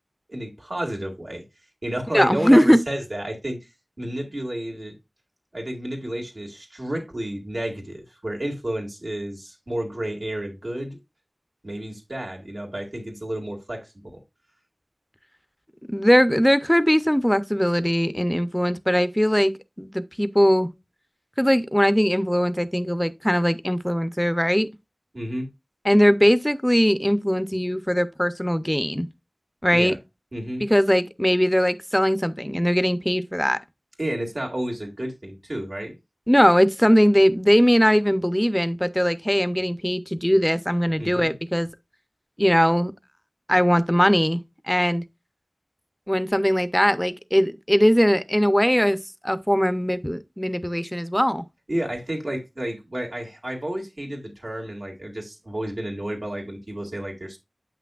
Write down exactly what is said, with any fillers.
in a positive way, you know, like, No. no one ever says that. I think manipulated I think manipulation is strictly negative, where influence is more gray area, good, maybe it's bad, you know, but I think it's a little more flexible. There there could be some flexibility in influence, but I feel like the people 'cause, like, when I think influence, I think of, like, kind of like influencer, right? Mhm. And they're basically influencing you for their personal gain, Yeah. right? Mhm. Because, like, maybe they're, like, selling something and they're getting paid for that. And it's not always a good thing too, right? No, it's something they they may not even believe in, but they're like, "Hey, I'm getting paid to do this, I'm gonna do it Mhm. because, you know, I want the money." And when something like that, like, it it is in a in a way as a form of manip manipulation as well. Yeah, I think, like like, what I I've always hated the term and, like, I've just I've always been annoyed by, like, when people say, like, there's